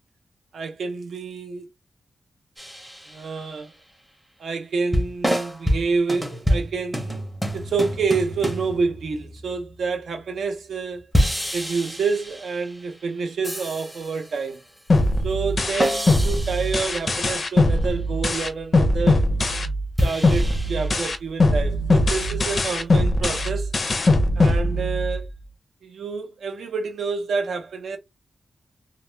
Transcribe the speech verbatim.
I can be uh, I can behave. I can. It's okay. It was no big deal. So that happiness uh, reduces and finishes off over time. So then you tie your happiness to another goal or another target you have to achieve in life. So this is an ongoing process, and uh, you everybody knows that happiness